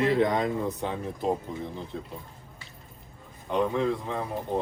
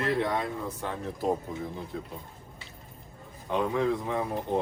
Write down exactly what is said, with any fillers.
реально самі топові, ну типу. Але ми візьмемо...